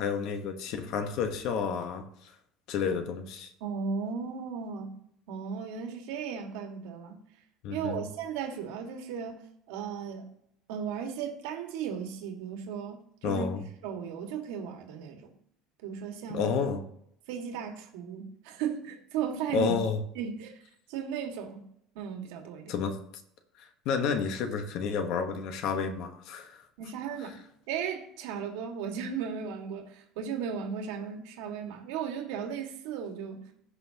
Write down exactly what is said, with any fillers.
还有那个棋盘特效啊之类的东西。哦，哦，原来是这样，怪不得。因为我嗯哼，现在主要就是呃呃玩一些单机游戏，比如说就是哦手游就可以玩的那种，比如说像什么哦飞机大厨、做饭游哦，戏，就那种，嗯，比较多一点。怎么？那那你是不是肯定也玩过那个沙威玛？那沙威玛，哎，巧了不？我就没玩过，我就没玩过沙威沙威玛，因为我觉得比较类似，我就